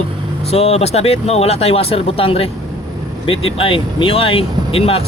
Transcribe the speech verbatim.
So basta bit no, wala tay washer butang dre. Bit if I, M I U I, Inmax,